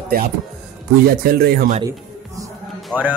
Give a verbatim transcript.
आप पूजा चल रही हमारी और